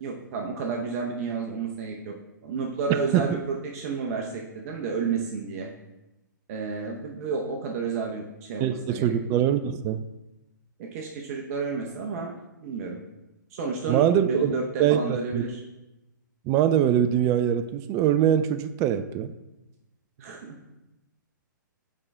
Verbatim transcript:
Yok, tamam, o kadar güzel bir dünya olmasına gerek yok. Noob'lara özel bir protection mı versek dedim de ölmesin diye. Ee, bu- bu- o kadar özel bir şey Keşke olmasına gerek yok. çocuklar ölmesin. Ya keşke çocuklar ölmesin ama bilmiyorum. Sonuçta Madem Noob öyle bir dörtte dünya falan da yaratıyorsun, ölebilir. madem öyle bir dünya yaratıyorsun, ölmeyen çocuk da yapıyor.